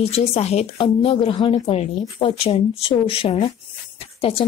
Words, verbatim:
Stages आहेत. अन्न ग्रहण करणे, पचन, शोषण, त्याच्या